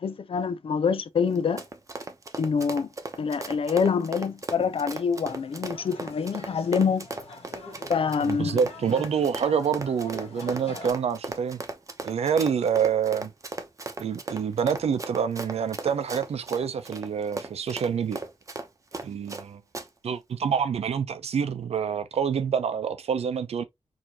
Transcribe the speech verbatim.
باحس فعلًا في موضوع الشتايم ده إنه الع العيال عمّالة تتفرّج عليه وعمّالين يشوفوا وعمّالين يتعلّموا ف آمم بالضبط، وبرضه حاجة برضه بما إننا اتكلمنا عن الشتايم، اللي هي ال ال البنات اللي بتبقى م يعني بتعمل حاجات مش كويسة في ال في السوشيال ميديا، ال دول طبعًا بيبقى ليهم تأثير قوي جدًا على الأطفال زي ما أنتِ قُلتِ.